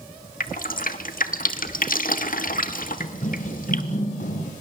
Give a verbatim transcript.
(no speech)